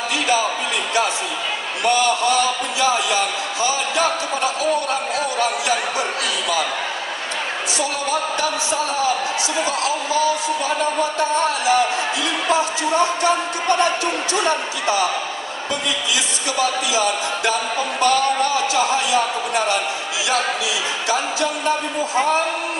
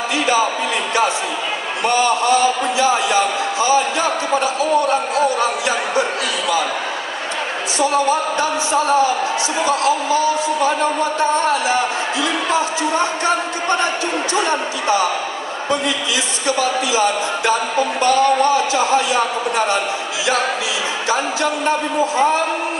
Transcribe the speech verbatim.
tidak pilih kasih. Maha penyayang hanya kepada orang-orang yang beriman. Salawat dan salam semoga Allah Subhanahu wa Ta'ala dilimpah curahkan kepada junjungan kita, pengikis kebatilan dan pembawa cahaya kebenaran, yakni Kanjeng Nabi Muhammad